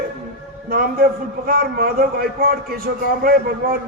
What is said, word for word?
नामदेव फुलपकार माधव गायकवाड़ केशव कामरे भगवान